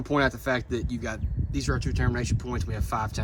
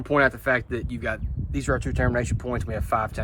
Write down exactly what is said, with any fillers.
Point out the fact that you've got, these are our two termination points. We have five